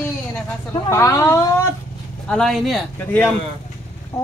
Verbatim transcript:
นี่นะคะสำหรับป๊อดอะไรเนี่ยกระเทียม